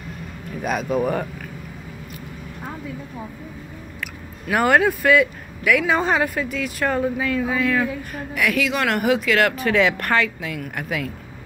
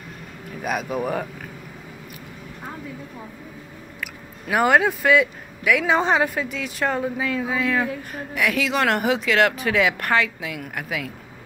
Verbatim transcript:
You gotta go up. I don't think that's all fit. No, it'll fit. They know how to fit these trailer things oh, in here. And he gonna hook it up to that pipe thing, I think.